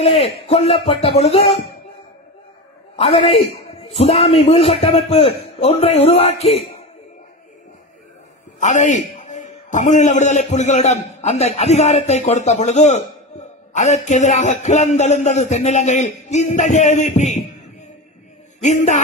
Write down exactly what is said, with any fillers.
கொல்லப்பட்ட பொழுது அதனை சுனாமி மீள்கட்டமைப்பு ஒன்றை உருவாக்கி அதை தமிழீழ விடுதலை புலிகளிடம் அந்த அதிகாரத்தை கொடுத்த பொழுது அதற்கு எதிராக கிளந்தெழுந்தது தென்னிலங்கையில் இந்த ஜேவிபி. இந்த